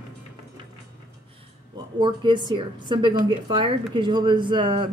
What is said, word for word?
What work is here? Somebody gonna get fired because Jehovah's uh,